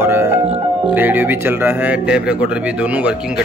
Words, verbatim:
और रेडियो भी चल रहा है, टेप रिकॉर्डर भी, दोनों वर्किंग